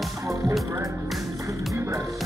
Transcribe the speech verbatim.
Come on, big, right? It's good to be back.